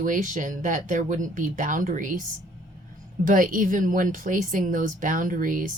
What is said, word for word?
situation that there wouldn't be boundaries. But even when placing those boundaries,